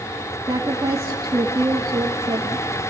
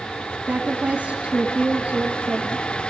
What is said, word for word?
Sacrifice to appeal to heaven.